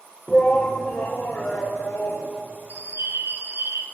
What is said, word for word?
(no speech)